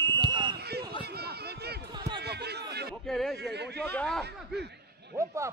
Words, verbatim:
Vamos querer, gente, vamos jogar. Opa!